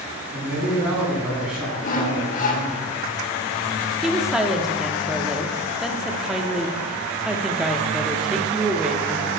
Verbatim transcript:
Maybe that would be like a shut down the economy. He was silent again for a little, then said kindly, "I think I had better take you away from